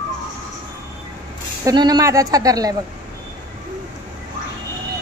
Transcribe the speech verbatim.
तनून माझाच हात धरलाय बघ.